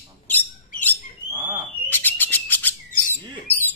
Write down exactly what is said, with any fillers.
啊！咦！